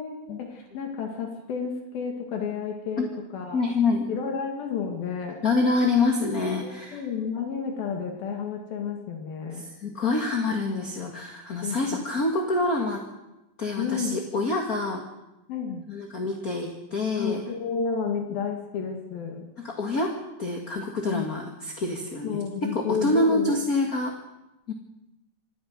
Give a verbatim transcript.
え、なんかサスペンス系とか恋愛系とうん、か、はいはい。いろいろありますもんね。色々ありますね。うん、見始めたら絶対ハマっちゃいますよね。すごいハマるんですよ。あの、最初、ですよね。韓国ドラマってうん。私、親が、はい。なんか見ていあ、て私もドラマみ大好きです。なんか親って韓国ドラマ好きですよね。そう、結構大人の女性がうん。